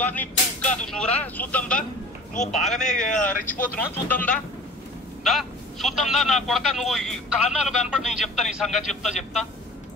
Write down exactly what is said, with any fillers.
నీకు కాదు నువ్వురా చూద్దాం దా నువ్వు బాగానే రెచ్చిపోతున్నావు చూద్దాం దా దా చూద్దాం దా నా కొడక నువ్వు కారణాలు కనపడి నేను చెప్తా నీ సంగతి చెప్తా చెప్తా